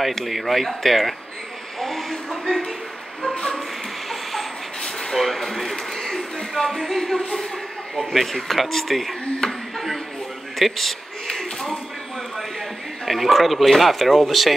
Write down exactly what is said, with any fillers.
tightly right there. Make it cut the tips, and incredibly enough, they're all the same.